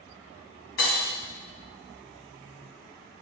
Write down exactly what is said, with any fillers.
(no speech)